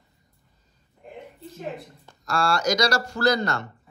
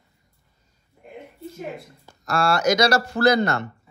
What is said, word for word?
এটা একটা ফুলের নাম।